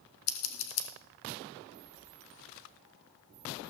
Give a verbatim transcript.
(no speech)